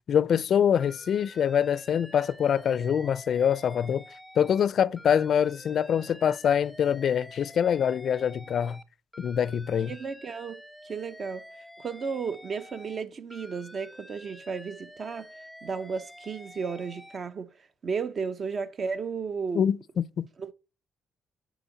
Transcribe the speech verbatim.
João Pessoa, Recife, aí vai descendo, passa por Aracaju, Maceió, Salvador. Então, todas as capitais maiores, assim, dá para você passar indo pela B R. Por isso que é legal de viajar de carro, indo daqui para Que aí. legal, que legal. Quando minha família é de Minas, né? Quando a gente vai visitar, dá umas quinze horas de carro. Meu Deus, eu já quero.